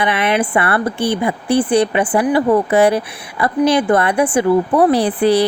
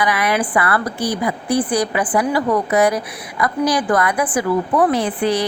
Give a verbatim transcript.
नारायण सांब की भक्ति से प्रसन्न होकर अपने द्वादश रूपों में से